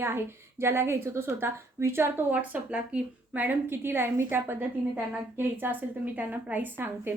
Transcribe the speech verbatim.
आहे, ज्याला घ्यायचं तो स्वतः विचारतो व्हॉट्सअपला की मॅडम कितीला आहे. मी त्या पद्धतीने त्यांना घ्यायचं असेल तर मी त्यांना प्राईस सांगते.